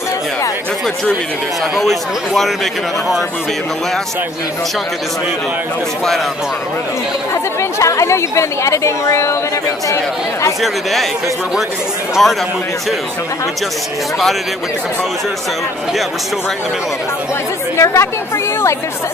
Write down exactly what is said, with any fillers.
Yeah, that's what drew me to this. I've always wanted to make another horror movie, and the last chunk of this movie is flat-out horror. Has it been challenging? I know you've been in the editing room and everything. Yes, yeah. I was here today because we're working hard on movie two. Uh-huh. We just spotted it with the composer, so yeah, we're still right in the middle of it. Was this nerve-wracking for you? Like, there's